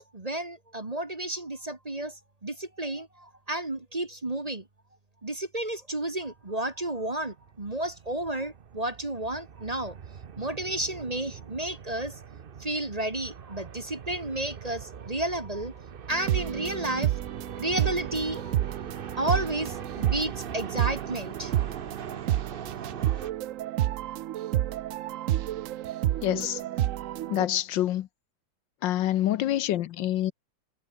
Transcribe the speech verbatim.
When a motivation disappears, discipline and keeps moving. Discipline is choosing what you want most over what you want now. Motivation may make us feel ready, but discipline make us reliable. And in real life, reliability always beats excitement. Yes, that's true. And motivation is